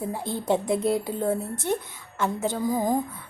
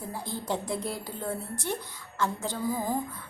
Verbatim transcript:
ఈ పెద్ద గేటులో నుంచి అందరము